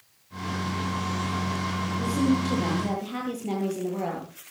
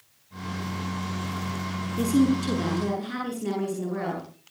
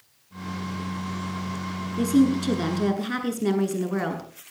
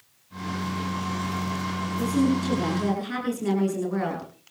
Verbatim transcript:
We seem to them to have the happiest memories in the world.